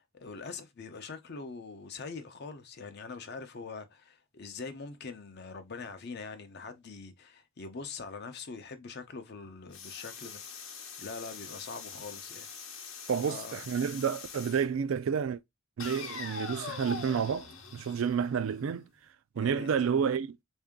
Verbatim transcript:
وللأسف بيبقى شكله سيء خالص. يعني أنا مش عارف هو إزاي ممكن ربنا يعافينا، يعني إن حد ي- يبص على نفسه ويحب شكله في ال... بالشكل ده. لا لا، بيبقى صعب خالص يعني. طب ف بص، احنا نبدأ بداية جديدة كده، ن- ندوس احنا الاتنين مع بعض، نشوف جيم احنا الاتنين، ونبدأ اللي هو ايه،